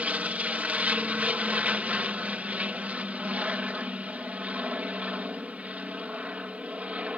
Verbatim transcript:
(no speech)